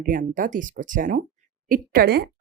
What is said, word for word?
అంతా తీసుకొచ్చాను. ఇక్కడే